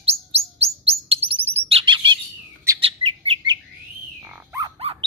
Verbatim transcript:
(no speech)